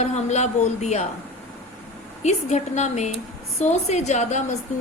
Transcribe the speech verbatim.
हमला बोल दिया। इस घटना में सौ से ज्यादा मजदूर